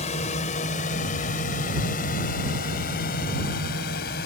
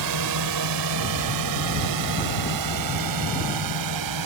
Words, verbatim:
(no speech)